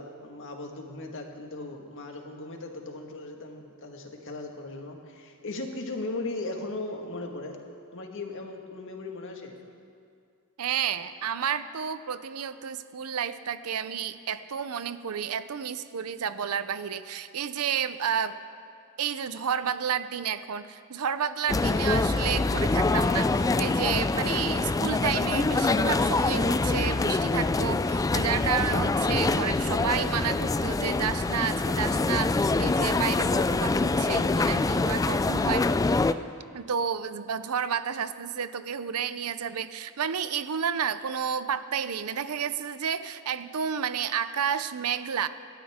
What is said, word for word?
মা বলতো ঘুমিয়ে থাক, কিন্তু মা যখন ঘুমিয়ে থাকতো তখন চলে যেতাম তাদের সাথে খেলা করার জন্য। এইসব কিছু মেমোরি এখনো মনে পড়ে। তোমার কি এমন কোনো মেমোরি মনে আছে? হ্যাঁ, আমার তো প্রতিনিয়ত স্কুল লাইফটাকে আমি এত মনে করি, এত মিস করি যা বলার বাহিরে। এই যে আহ, এই যে ঝড় বাদলার দিন, এখন ঝড় বাদলার দিনে আসলে ঘরে থাকতাম না। এই যে মানে স্কুল টাইমে বেশিরভাগ সময় হচ্ছে বৃষ্টি থাকতো, যার কারণে হচ্ছে ঘরের সবাই মানা করছিল যে যাস না যাস না বৃষ্টিতে বাইরে হচ্ছে তো ঝড় বাতাস আসতেছে তোকে হুড়াই নিয়ে যাবে, মানে এগুলা না কোনো পাত্তাই দেই না। দেখা গেছে যে একদম মানে আকাশ মেঘলা,